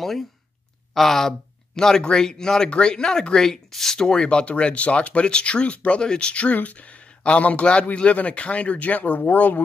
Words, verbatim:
Uh, not a great, not a great, not a great story about the Red Sox, but it's truth, brother. It's truth. Um, I'm glad we live in a kinder, gentler world.